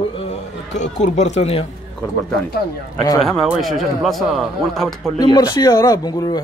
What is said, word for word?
كور بريطانيا كور بريطانيا راك فاهمها وين جات البلاصه وين قهوه القليه المرشيه راه نقولوا